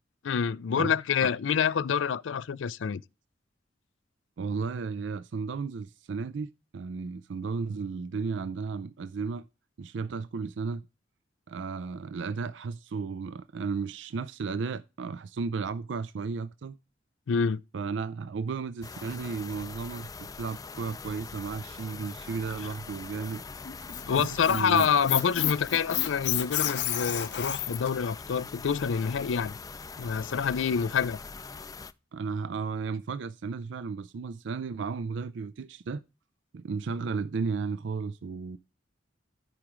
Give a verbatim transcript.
امم بقول لك آه، مين هياخد دوري ابطال افريقيا السنه دي؟ والله هي صن داونز السنة دي، يعني صن داونز الدنيا عندها مأزمة، مش هي بتاعت كل سنة. آه الأداء حاسه يعني مش نفس الأداء، آه، حاسهم بيلعبوا كورة عشوائية أكتر. امم فأنا وبيراميدز السنة دي منظمة وبتلعب كورة كويسة مع الشيبي الشيبي ده لوحده جامد. هو الصراحه و... ما كنتش متخيل اصلا ان بيراميدز آه، تروح دوري الابطال توصل للنهائي يعني. آه، الصراحه دي مفاجاه. أنا آه هي مفاجأة السنة دي فعلا، بس هما السنة دي معاهم المدرب يوتيتش ده مشغل الدنيا يعني خالص.